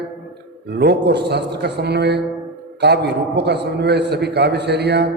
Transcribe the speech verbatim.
लोक और शास्त्र का समन्वय, काव्य रूपों का समन्वय, सभी काव्य शैलियाँ